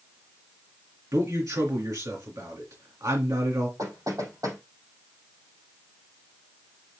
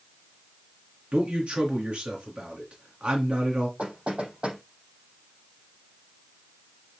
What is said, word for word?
Don't you trouble yourself about it. I'm not at all